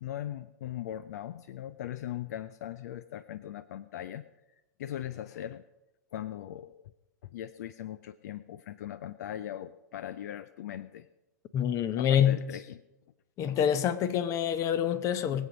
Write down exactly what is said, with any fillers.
No en un burnout, sino tal vez en un cansancio de estar frente a una pantalla. ¿Qué sueles hacer cuando ya estuviste mucho tiempo frente a una pantalla o para liberar tu mente, Mm, aparte del Mira, trekking? interesante que me, que me pregunte eso,